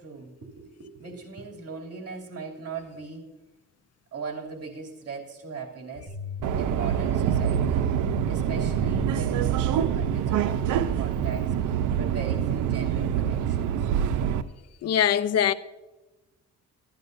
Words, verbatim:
True. Which means loneliness might not be one of the biggest threats to happiness in modern society, especially when people are surrounded with constant contacts but very few genuine connections. Yeah, exactly.